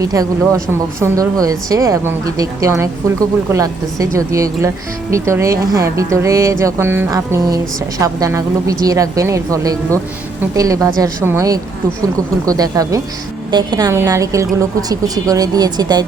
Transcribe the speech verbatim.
পিঠাগুলো অসম্ভব সুন্দর হয়েছে এবং কি দেখতে অনেক ফুলকো ফুলকো লাগতেছে। যদিও এগুলো ভিতরে হ্যাঁ ভিতরে যখন আপনি সাবুদানাগুলো ভিজিয়ে রাখবেন এর ফলে এগুলো তেলে ভাজার সময় একটু ফুলকো ফুলকো দেখাবে। দেখেন আমি নারিকেলগুলো কুচি কুচি করে দিয়েছি, তাই